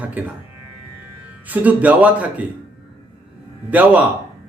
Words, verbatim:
থাকে না, শুধু দেওয়া থাকে। দেওয়া